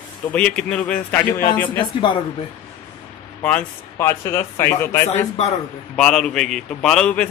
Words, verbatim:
तो भैया कितने रुपए से स्टार्टिंग हो जाती है अपने? बारह रुपए, पाँच पाँच से दस साइज होता है, बारह रुपए बारह रुपए की। तो बारह रुपए